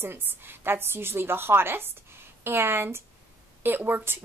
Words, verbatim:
since that's usually the hottest, and it worked